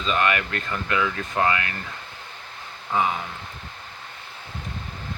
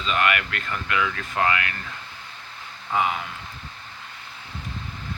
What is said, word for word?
the eye becomes better defined. Um,